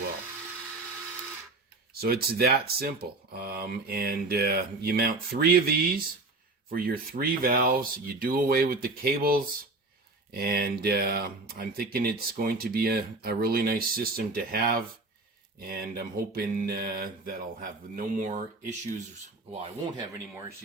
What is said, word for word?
well. So it's that simple. Um, and uh, you mount three of these for your three valves. You do away with the cables. And uh, I'm thinking it's going to be a, a really nice system to have. And I'm hoping uh, that I'll have no more issues. Well, I won't have any more issues.